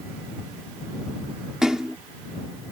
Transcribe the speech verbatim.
(no speech)